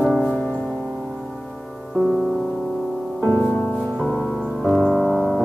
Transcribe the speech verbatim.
(no speech)